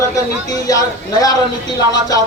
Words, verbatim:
नीति या नया रणनीति लाना चाहते